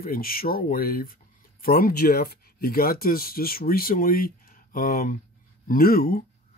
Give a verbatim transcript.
and shortwave from Jeff. He got this just recently um, new,